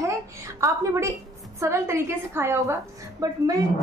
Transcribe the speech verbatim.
है, आपने बड़े सरल तरीके से खाया होगा, बट मैं